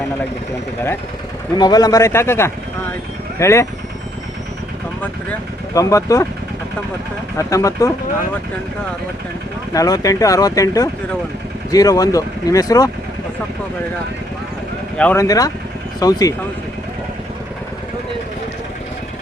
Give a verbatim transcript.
Final ಆಗಿ ಬಿಡ್ತೀವಿ ಅಂತಿದ್ದಾರೆ. ನಿಮ್ಮ ಮೊಬೈಲ್ ನಂಬರ್ ಐತಾ ಕಾಕ? ಹೇಳಿ. ತೊಂಬತ್ತು ತೊಂಬತ್ತು ಹತ್ತೊಂಬತ್ತು ಹತ್ತೊಂಬತ್ತು ನಲವತ್ತೆಂಟು ಅರವತ್ತೆಂಟು ನಲವತ್ತೆಂಟು ಅರವತ್ತೆಂಟು ಜೀರೋ ಒಂದು ಜೀರೋ ಒಂದು. ನಿಮ್ಮ ಹೆಸರು? ಬಸಪ್ಪ ಬೆಳಗಾರ. ಯಾವ್ರಂದಿರಾ? ಸೌಸಿ.